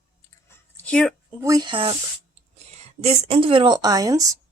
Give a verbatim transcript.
Here we have these individual ions